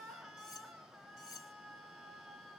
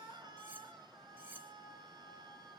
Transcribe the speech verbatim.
(no speech)